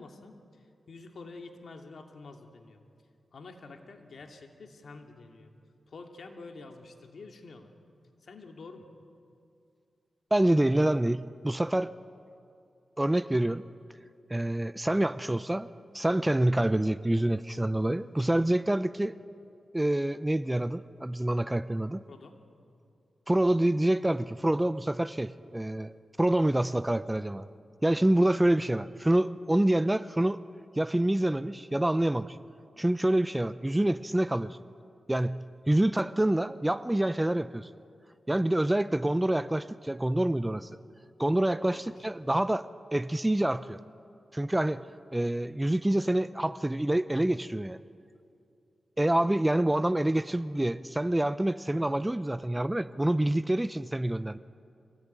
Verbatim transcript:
olmasa yüzük oraya gitmezdi ve atılmazdı deniyor. Ana karakter gerçekte Sam'di deniyor. Tolkien böyle yazmıştır diye düşünüyorlar. Sence bu doğru mu? Bence değil. Neden değil? Bu sefer örnek veriyorum. Ee, Sam yapmış olsa Sam kendini kaybedecekti yüzüğün etkisinden dolayı. Bu sefer diyeceklerdi ki e, neydi diğer adı? Bizim ana karakterin adı. Frodo. Frodo diyeceklerdi ki Frodo bu sefer şey e, Frodo muydu aslında karakter acaba? Yani şimdi burada şöyle bir şey var. Şunu onu diyenler şunu ya filmi izlememiş ya da anlayamamış. Çünkü şöyle bir şey var. Yüzüğün etkisinde kalıyorsun. Yani yüzüğü taktığında yapmayacağın şeyler yapıyorsun. Yani bir de özellikle Gondor'a yaklaştıkça, Gondor muydu orası? Gondor'a yaklaştıkça daha da etkisi iyice artıyor. Çünkü hani e, yüzük iyice seni hapsediyor, ele, ele geçiriyor yani. E abi yani bu adam ele geçirdi diye sen de yardım et. Sem'in amacı oydu zaten, yardım et. Bunu bildikleri için Sem'i gönderdi.